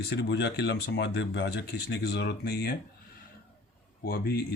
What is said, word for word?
तीसरी भुजा की लंब समबाहु द्विभाजक खींचने की ज़रूरत नहीं है, वो अभी